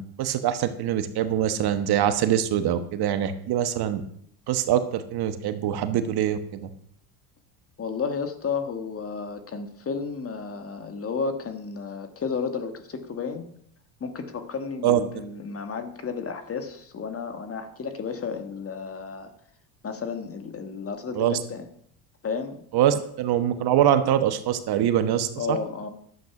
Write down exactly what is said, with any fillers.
قصة أحسن فيلم بتحبه مثلا زي عسل أسود أو كده، يعني احكي لي مثلا قصة أكتر فيلم بتحبه وحبيته ليه وكده. والله يا اسطى، هو كان فيلم آه، اللي هو كان آه، كده رضا، لو تفتكره باين. ممكن تفكرني اه، بال... بال... مع معاك كده بالأحداث، وأنا وأنا أحكي لك يا باشا ال... آه، مثلا ال- اللقطات اللي كانت خلاص. يعني. فاهم؟ هو أصلاً كانوا هم كانوا عبارة عن ثلاث أشخاص تقريبا يا اسطى، اه، صح؟ اه.